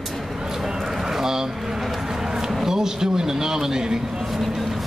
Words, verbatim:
Uh, those doing the nominating